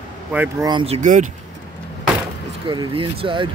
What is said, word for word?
Wiper arms are good. Let's go to the inside.